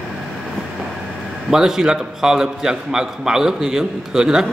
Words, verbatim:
mà nó chỉ là tập phò là dạng màu màu ướp thì dưỡng khởi như thế